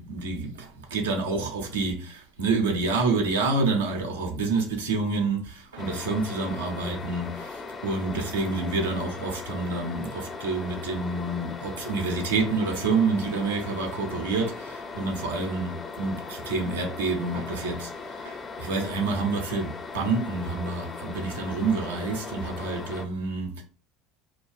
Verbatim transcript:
die geht dann auch auf die, ne, über die Jahre, über die Jahre, dann halt auch auf Businessbeziehungen und das Firmenzusammenarbeiten. Und deswegen sind wir dann auch oft, dann, dann oft äh, mit den, ob es Universitäten oder Firmen in Südamerika war, kooperiert. Und dann vor allem um, zu Themen Erdbeben, ob das jetzt, ich weiß, einmal haben wir für Banken, haben wir, bin ich dann rumgereist und habe halt ähm,